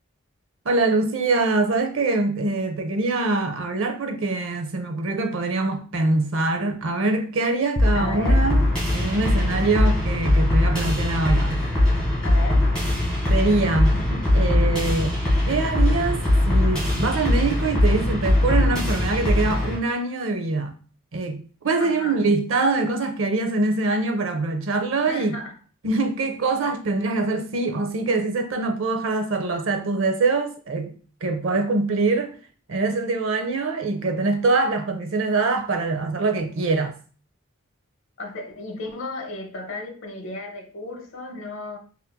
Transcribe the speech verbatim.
Hola Lucía, sabes que eh, te quería hablar porque se me ocurrió que podríamos pensar a ver qué haría cada una en un escenario que, que te voy a plantear ahora. A ver. Sería, eh, ¿qué harías si vas al médico y te dicen, te descubren una enfermedad que te queda un año de vida? Eh, ¿cuál sería un listado de cosas que harías en ese año para aprovecharlo y qué cosas tendrías que hacer sí o sí que decís esto no puedo dejar de hacerlo? O sea, tus deseos eh, que podés cumplir en ese último año y que tenés todas las condiciones dadas para hacer lo que quieras. O sea, y tengo eh, total disponibilidad de recursos, no,